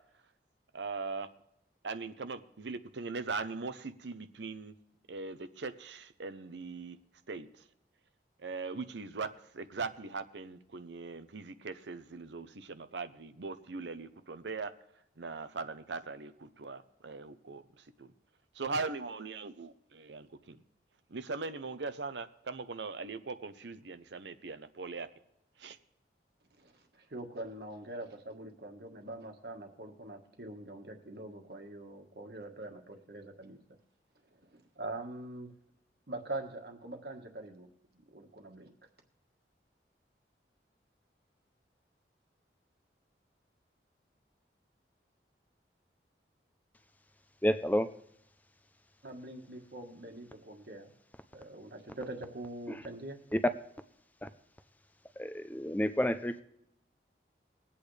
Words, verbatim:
uh, I mean kama vile kutengeneza animosity between uh, the church and the state, uh, which is what exactly happened kwenye hizi cases zilizohusisha mapadri, both yule aliyekutwa Mbeya na Father Nikata aliyekutwa uh, huko msituni. So hayo ni maoni yangu uh, Uncle King. Nisamee nimeongea sana, kama kuna aliyekuwa confused ya nisamee pia na pole yake. Shukrani, naongea kwa sababu nilikwambia umebana sana, kwa hiyo nafikiri ungeongea kidogo, kwa hiyo kwa hiyo yote yanatosheleza kabisa. Um Bakanja, Uncle Bakanja karibu, ulikuwa na blink. Yes, hello. Na blink before Benito kuongea. Uh, una chochote cha kuchangia? Yeah. Uh, nilikuwa na